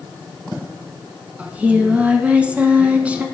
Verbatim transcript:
You are my sunshine,